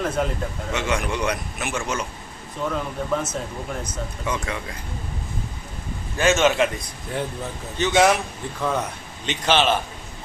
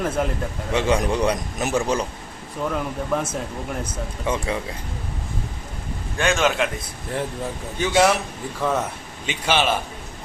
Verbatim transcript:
ચાલીસ ટકા ભગવાન ભગવાન નંબર બોલો ચોરાણું બે બાસઠ ઓગણીસ સાત ઓકે ઓકે જય દ્વારકાધીશ જય દ્વારકા કયું ગામ લીખાળા લીખાળા